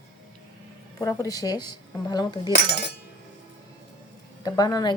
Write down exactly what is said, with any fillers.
পুরোপুরি শেষ, ভালো মতো দিয়ে দিলাম। এটা বানানো